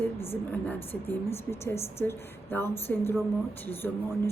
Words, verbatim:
Bizim önemsediğimiz bir testtir. Down sendromu, trizomi on üç